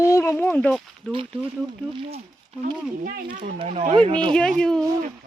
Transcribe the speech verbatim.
อู้มะม่วงดกดูดูดูดูมะม่วงต้นน้อยๆอุ้ยมีเยอะอยู่